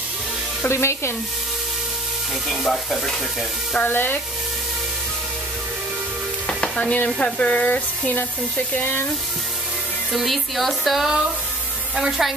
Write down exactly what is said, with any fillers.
What are we making? Making black pepper chicken. Garlic. Onion and peppers, peanuts and chicken. Delicioso. And we're trying